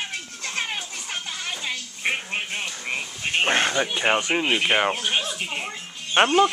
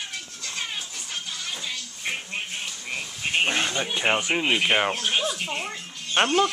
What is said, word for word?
That cow's a new cow. I'm looking.